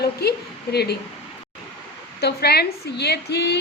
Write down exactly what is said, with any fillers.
की रीडिंग। तो फ्रेंड्स ये थी